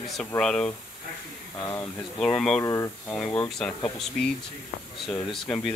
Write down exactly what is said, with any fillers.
Silverado. Um, his blower motor only works on a couple speeds, so this is going to be